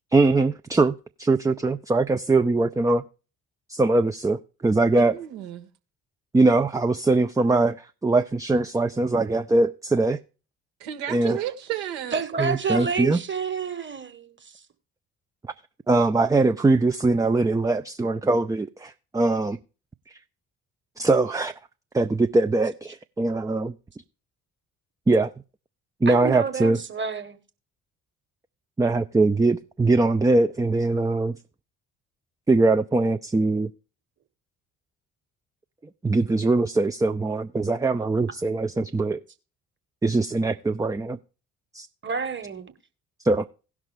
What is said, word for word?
Hmm. True, true, true, true. So I can still be working on some other stuff because I got, Mm. you know, I was studying for my life insurance license. I got that today. And Congratulations. mm, thank you. Congratulations. Um, I had it previously and I let it lapse during COVID. Um, so had to get that back. And um, yeah, now I I know have to that's right. now I have to get get on that and then um figure out a plan to get this real estate stuff going because I have my real estate license, but it's just inactive right now. Right. So